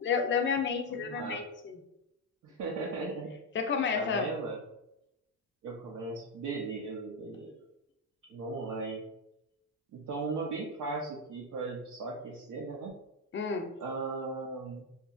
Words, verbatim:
Leu, leu minha mente, leu minha Ah. mente. Você Tá começa. vendo? Eu começo. Beleza, beleza. Vamos lá, hein? Então, uma bem fácil aqui pra gente só aquecer, né? Hum. Ahn,